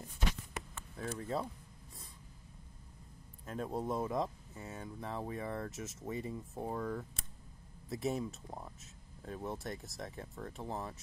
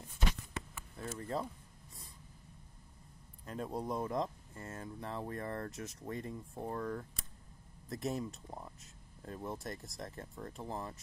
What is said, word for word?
There we go. And it will load up, and now we are just waiting for the game to launch. It will take a second for it to launch.